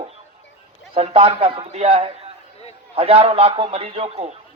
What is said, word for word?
संतान का सुख दिया है, हजारों लाखों मरीजों को